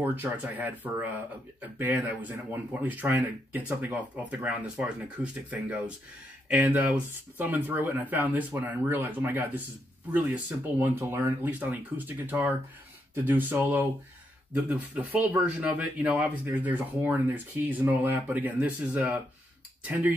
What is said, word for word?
chord charts I had for uh, a, a band I was in at one point, at least trying to get something off, off the ground as far as an acoustic thing goes. And uh, I was thumbing through it, and I found this one, and I realized, oh my God, this is really a simple one to learn, at least on the acoustic guitar, to do solo. The, the, the full version of it, you know, obviously there's, there's a horn and there's keys and all that, but again, this is a tender